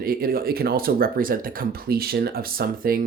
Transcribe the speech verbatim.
It, it, it can also represent the completion of something